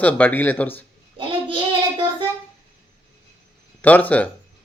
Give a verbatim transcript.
ಬಡ್ಗಿಲೆ ತೋರ್ಸು ತೋರ್ಸು